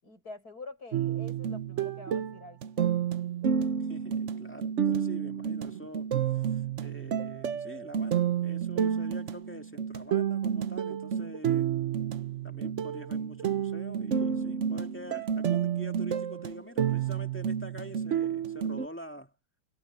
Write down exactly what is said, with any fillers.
Y te aseguro que eso es lo primero que vamos a ir a visitar. Claro, sí, sí, me imagino. Eso, eh, sí, La Habana. Eso sería, creo que Centro Habana como tal. Entonces, también podrías ver muchos museos. Y sí, puede que algún guía turístico te diga, mira, precisamente en esta calle se, se rodó la,